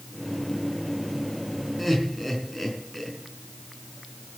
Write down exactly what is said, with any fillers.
(no speech)